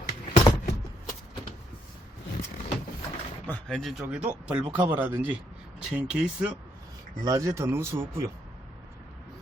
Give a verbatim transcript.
엔진 쪽에도 밸브 커버라든지 체인 케이스, 라제트 누수 없고요.